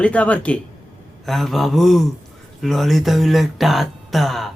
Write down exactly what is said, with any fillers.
ললিতা আবার কে? হ্যাঁ বাবু, ললিতা হইল একটা আত্মা।